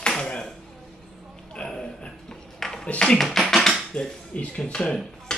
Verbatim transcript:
or a, a, a signal that is concerned.